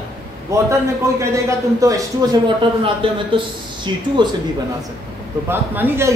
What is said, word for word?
Water में कोई कह देगा तुम तो एच टू ओ से वाटर बनाते हो, मैं तो सी टू ओ से भी बना सकता हूँ, तो बात मानी जाएगी।